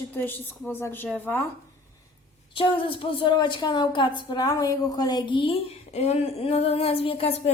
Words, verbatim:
tutaj wszystko zagrzewa. Chciałem zasponsorować kanał Kacpra, mojego kolegi, no to nazwie Kacper